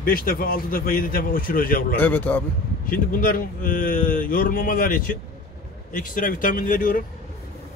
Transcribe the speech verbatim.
beş defa, altı defa, yedi defa uçuruyoruz yavruları. Evet abi. Şimdi bunların e, yorulmamaları için ekstra vitamin veriyorum.